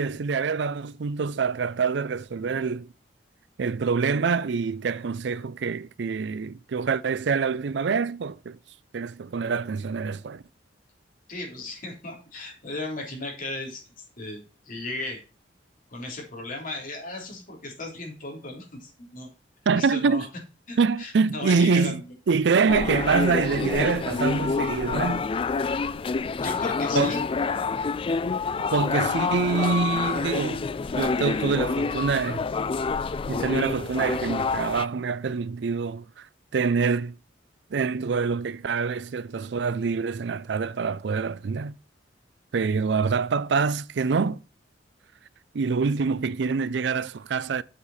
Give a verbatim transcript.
decirle, a ver, vamos juntos a tratar de resolver el, el problema y te aconsejo que, que, que ojalá sea la última vez porque pues, tienes que poner atención en la escuela. Sí, pues sí, no, no yo me imagino que, es, este, que llegue con ese problema, ah, eso es porque estás bien tonto, ¿no? No, eso no, no y, y, y créeme que pasa y debe pasar muy seguido, ¿eh? Porque sí, porque sí, yo tuve la fortuna, he tenido la fortuna de que mi trabajo me ha permitido tener dentro de lo que cabe ciertas horas libres en la tarde para poder aprender. Pero habrá papás que no, y lo último que quieren es llegar a su casa